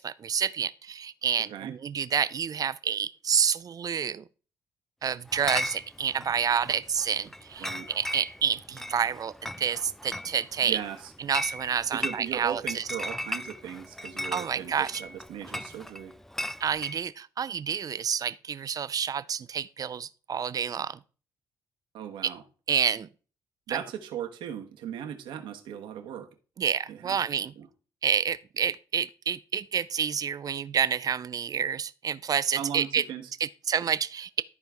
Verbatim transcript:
recipient. And when Okay. you do that, you have a slew of drugs and antibiotics and Right. a a antiviral this to to take. Yes. And also when I was 'Cause on you're you're open dialysis for all kinds of things 'cause Oh you're my been just gosh. had this major surgery. All you do all you do is, like, give yourself shots and take pills all day long. Oh, A wow. and I'm That's a chore too. To manage that must be a lotta work. Yeah. Yeah. Well, I mean, Yeah. it it it it it gets easier when you've done it how many years, and plus How it's it long has it it been s it's so much it